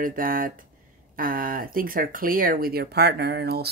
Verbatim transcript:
that uh, things are clear with your partner, and also